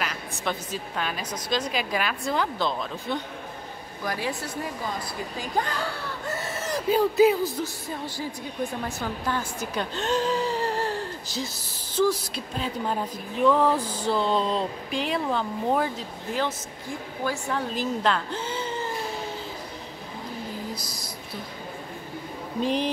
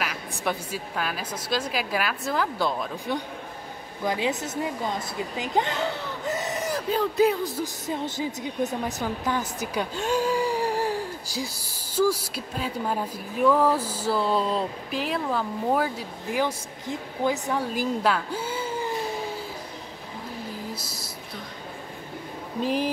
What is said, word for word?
grátis pra visitar, né? Essas coisas que é grátis eu adoro, viu? Agora esses negócios que tem que... Ah, meu Deus do céu, gente, que coisa mais fantástica! Jesus, que prédio maravilhoso! Pelo amor de Deus, que coisa linda! Olha isto! Me